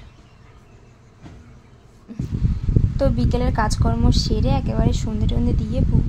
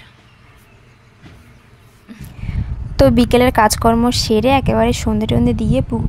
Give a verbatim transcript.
তো বিকেলের কাজকর্ম সেরে একেবারে সন্ধে টন্ধে দিয়ে